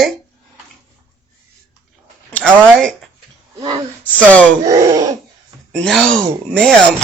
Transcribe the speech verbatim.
All right? So, no, ma'am.